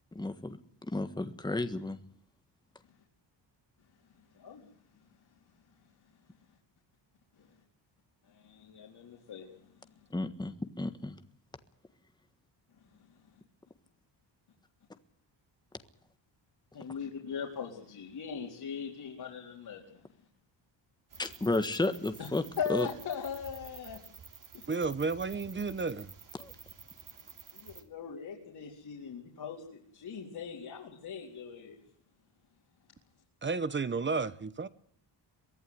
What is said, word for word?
Motherfucker, motherfucker crazy, bro. Mm-mm, mm-mm. Can't believe the girl posted you. You ain't shit. You ain't better than nothing. Bro, shut the fuck up. Well, man, why you ain't doing nothing? You gotta go react to that shit and repost it. She ain't saying, y'all tag your ass. I ain't gonna tell you no lie. He probably